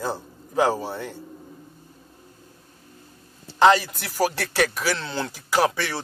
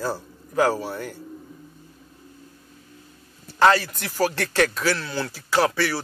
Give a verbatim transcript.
Yon, il va voir rien. Haïti faut que quelqu'un monde qui campe